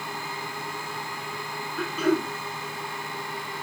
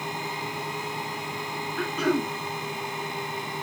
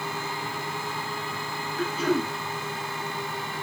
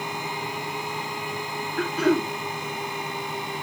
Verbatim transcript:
(no speech)